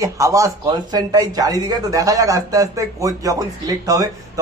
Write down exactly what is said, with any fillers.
হাওয়া কনস্ট্যান্ট চারিদিকে। তো দেখা যাক আস্তে আস্তে কোচ যখন সিলেক্ট হবে